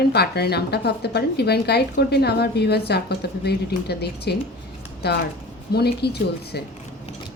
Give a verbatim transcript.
পার্টনারের নামটা ভাবতে পারেন। ডিভাইন গাইড করবেন আমার ভিউয়ার্স যার কথা ভেবে রিডিংটা দেখছেন তার মনে কি চলছে,